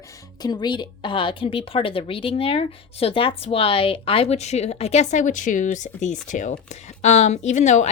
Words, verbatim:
can read uh, can be part of the reading there. So that's why I would choose, I guess I would choose these two. Um, even though